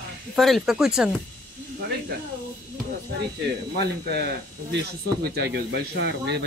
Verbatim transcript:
Форель в какую цену? Форелька? Смотрите, маленькая рублей шестьсот вытягивает, большая рублей